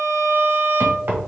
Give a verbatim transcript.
(no speech)